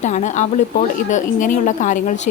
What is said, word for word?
ാണ് അവളിപ്പോൾ ഇത് ഇങ്ങനെയുള്ള കാര്യങ്ങൾ